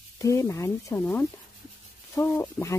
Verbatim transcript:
대 만 이천 원, 소 만